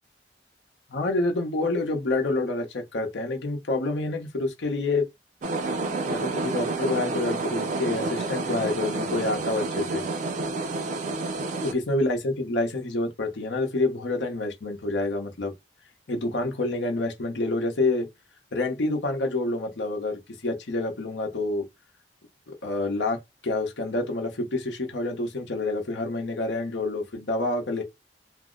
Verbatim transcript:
हाँ, जैसे तुम बोल रहे हो जो ब्लड व्लड वाला चेक करते हैं, लेकिन प्रॉब्लम ये है ना कि फिर उसके लिए मतलब कोई डॉक्टर है जो उसके असिस्टेंट है जो जो कोई आता हो अच्छे से, क्योंकि इसमें भी लाइसेंस की लाइसेंस की ज़रूरत पड़ती है ना, तो फिर ये बहुत ज़्यादा इन्वेस्टमेंट हो जाएगा। मतलब ये दुकान खोलने का इन्वेस्टमेंट ले लो, जैसे रेंट ही दुकान का जोड़ लो, मतलब अगर किसी अच्छी जगह पे लूँगा तो अ, लाख क्या उसके अंदर तो मतलब फिफ्टी सिक्सटी थाउज़ेंड तो उसी में चला जाएगा। फिर हर महीने का रेंट जोड़ लो, फिर दवा का ले